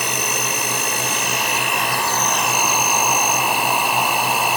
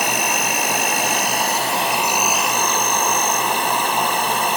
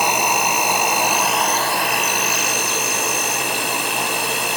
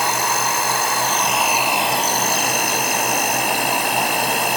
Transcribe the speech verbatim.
(no speech)